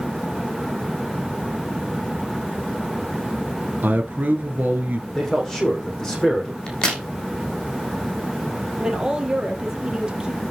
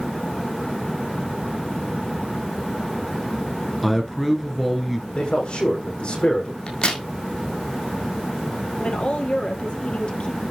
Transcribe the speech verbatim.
I approve of all you... They felt sure that the spirit... When all Europe is eating